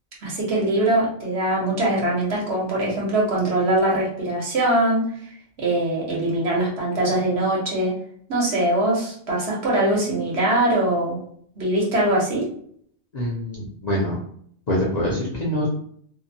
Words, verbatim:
Así que el libro te da muchas herramientas como por ejemplo controlar la respiración, eh, eliminar las pantallas de noche. No sé, ¿vos pasás por algo similar o viviste algo así? Mm, bueno, pues le puedo decir que no,